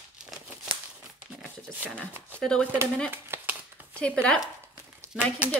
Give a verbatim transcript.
I'm gonna have to just kind of fiddle with it a minute, tape it up, and I can get